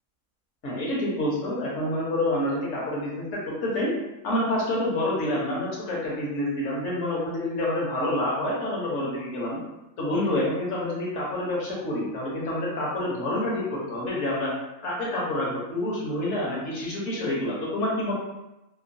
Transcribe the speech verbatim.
হ্যাঁ, এটা ঠিক বলছো। এখন মনে করো আমরা যদি কাপড়ের বিজনেসটা করতে চাই, আমরা ফার্স্টে অত বড় দিলাম না, আমরা ছোট একটা বিজনেস দিলাম, দেখবো ওখান থেকে যদি আমাদের ভালো লাভ হয় তাহলে আমরা বড় দিকে গেলাম। তো বন্ধু, এখন কিন্তু আমরা যদি কাপড়ের ব্যবসা করি তাহলে কিন্তু আমাদের কাপড়ের ধরনটা ঠিক করতে হবে, যে আমরা কাদের কাপড় রাখবো, পুরুষ, মহিলা নাকি শিশু কিশোর, এগুলা। তো তোমার কি মত?